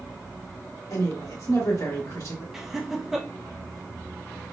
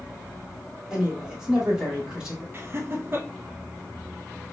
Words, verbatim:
Anyway, it's never very critical.